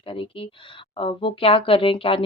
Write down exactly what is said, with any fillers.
करें कि वो क्या कर रहे हैं क्या नहीं